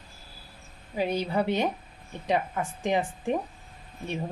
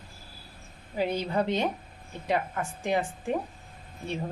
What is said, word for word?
আর এইভাবে এটা আস্তে আস্তে এইভাবে